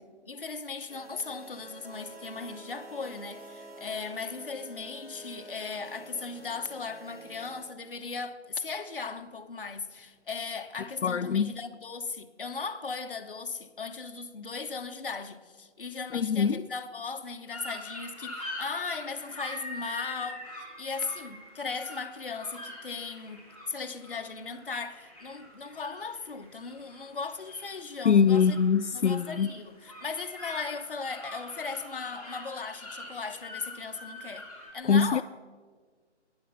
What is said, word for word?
Infelizmente, não são todas as mães que têm uma rede de apoio, né? É, mas, infelizmente, é, a questão de dar o celular para uma criança deveria ser adiada um pouco mais. É, a questão Concordo. também de dar doce. Eu não apoio dar doce antes dos dois anos de idade. E, geralmente, uhum. tem aqueles avós, né, engraçadinhos que... Ai, mas não faz mal. E, assim, cresce uma criança que tem seletividade alimentar, não, não come uma fruta, não, não gosta de feijão, sim, não, gosta, não gosta daquilo. Mas aí você vai lá e oferece uma, uma bolacha de chocolate pra ver se a criança não quer. É não.